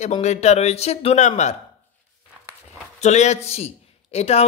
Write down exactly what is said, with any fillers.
এবং এটা রয়েছে দু নাম্বার। চলে যাচ্ছি, এটা